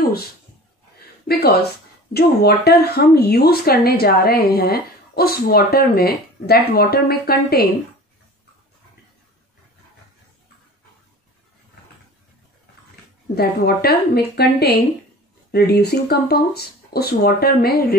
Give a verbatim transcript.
use, because जो water हम use करने जा रहे हैं उस वाटर में, दैट वाटर में कंटेन दैट वाटर में कंटेन रिड्यूसिंग कंपाउंड्स, उस वाटर में